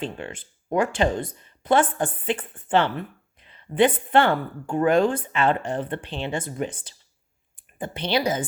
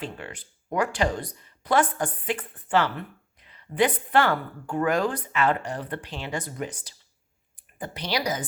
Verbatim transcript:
fingers or toes, plus a sixth thumb. This thumb grows out of the panda's wrist. The pandas